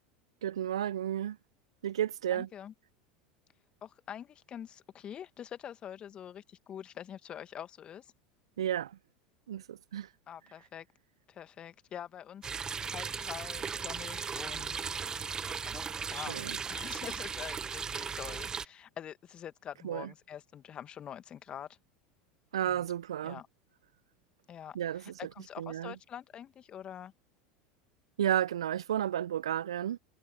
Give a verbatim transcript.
Guten Morgen. Wie geht's dir? Danke. Auch eigentlich ganz okay. Das Wetter ist heute so richtig gut. Ich weiß nicht, ob's bei euch auch so ist? Ja, ist es. Ah, perfekt, perfekt. Ja, bei uns halb kalt, sonnig und noch warm. Das ist halt richtig toll. Also, es ist jetzt grad Cool. morgens erst und wir haben schon neunzehn Grad. Ah, super. Ja. Ja. Ja, das ist Äh, kommst wirklich du auch aus genial. Deutschland eigentlich, oder? Ja, genau. Ich wohne aber in Bulgarien.